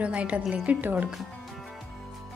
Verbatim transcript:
ഓരോന്നായിട്ട് അതിലേക്ക് ഇട്ട് കൊടുക്കാം.